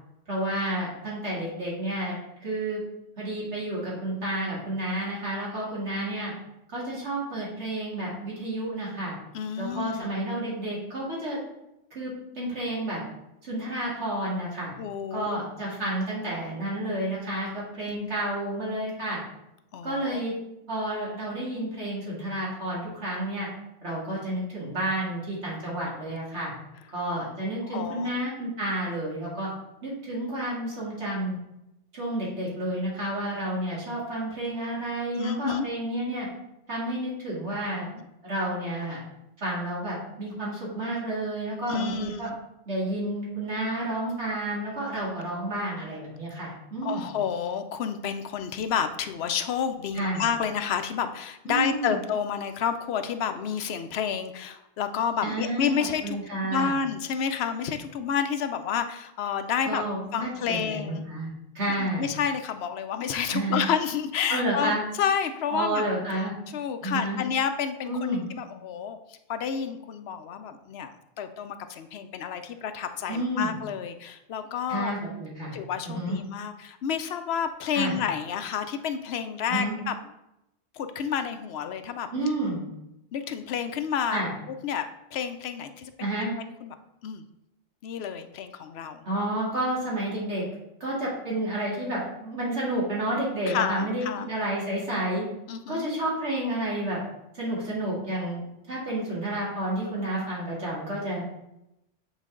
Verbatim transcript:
เพราะว่าตั้งแต่เด็กๆเนี่ยคือพอดีไปอยู่กับคุณตากับคุณน้านะคะแล้วก็คุณน้าเนี่ยเขาจะชอบเปิดเพลงแบบวิทยุน่ะค่ะอืแล้วก็สมัยมเราเด็กๆเขาก็จะคือเป็นเพลงแบบสุนทราภรณ์น่ะค่ะโอ้ก็จะฟังตั้งแต่นั้นเลยนะคะก็เพลงเก่ามาเลยค่ะอ๋อก็เลยพอเราได้ยินเพลงสุนทราภรณ์ทุกครั้งเนี่ยเราก็จะนึกถึงบ้านที่ต่างจังหวัดเลยอะค่ะ ก็จะนึกถึอ๋องคุณน้าคุณตาเลยแล้วก็นึกถึงความทรงจำช่วงเด็กๆเลยนะคะว่าเราเนี่ยชอบฟังเพลงอะไรแล้วก็อือฮึเพลงเนี้ยเนี่ยทำให้นึกถึงว่าเราเนี่ยฟังแล้วแบบมีความสุขมากเลยแล้วก็อืบางทีก็ม ได้ยินคุณน้าร้องตามแล้วก็เราก็ร้องบ้างอะไรแบบเนี้ยค่ะอืมโอ้โฮคุณเป็นคนที่แบบถือว่าโชคดีมากๆค่ะเลยนะคะที่แบบอืได้เติบโตมมาในครอบครัวที่แบบมีเสียงเพลงแล้วก็แบบอาไม่ไม่ไม่ใช่ขอบคุณค่ะทุกๆบ้านใช่ไหมคะไม่ใช่ทุกๆบ้านที่จะแบบว่าเอ่อได้ก็แบบฟังเพลน่าจะเป็นอย่างงนั้นนะคะค่ะไม่ไม่ใช่เลยค่ะบอกเลยว่าไม่ใช่ทุกบ้าน อ้าวเหร เอออคะใช่เพราะอ๋อว่าแบบเหรอคะถูกค่ะอะฮะอันเนี้ยเป็นเป็นอืม คนหนึ่งที่แบบโอ้โฮพอได้ยินคุณบอกว่าแบบเนี่ยเติบโตมากับเสียงเพลงเป็นอะไรที่ประทับใจอืมมากๆเลยแล้วก็ค่ะขอบคุณค่ะถือว่าโชคอือฮึดีมาก ไม่ทราบว่าเพลงไหนค่ะอะคะที่เป็นเพลงแรอือฮึกที่แบบผุดขึ้นมาในหัวเลยถ้าแบบอืมนึกถึงเพลงขึ้นมาค่ะปุ๊บเนี่ยเพลงเพลงไหนที่จะเป็นอะฮะเพลงแรกที่คุณแบบอืมนี่เลยเพลงของเราอ๋อก็สมัยเด็กๆก็จะเป็นอะไรที่แบบมันสนุกอะเนาะเด็กๆอะค่ะค่ะไม่ได้คิดอะไรใสอือฮึๆก็จะชอบเพลงอะไรแบบสนุกๆอย่างถ้าเป็นสุนทราภรณ์ที่คุณน้าฟังประจำก็จะ